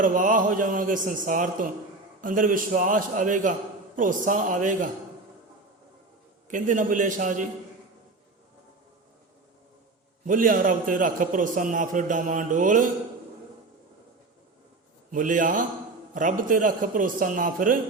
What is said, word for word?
ਪ੍ਰਵਾਹ ਹੋ ਜਾਵਾਂਗੇ ਸੰਸਾਰ ਤੋਂ, ਅੰਦਰ ਵਿਸ਼ਵਾਸ ਆਵੇਗਾ, ਭਰੋਸਾ ਆਵੇਗਾ। ਕਹਿੰਦੇ ਨਾ ਬੁੱਲੇ ਸ਼ਾਹ ਜੀ, ਬੁੱਲਿਆ ਰੱਬ ਤੇ ਰੱਖ ਭਰੋਸਾ, ਨਾ ਫਿਰ ਡਾਵਾਂ ਡੋਲ। ਬੁੱਲਿਆ ਰੱਬ ਤੇ ਰੱਖ ਭਰੋਸਾ, ਨਾ ਫਿਰ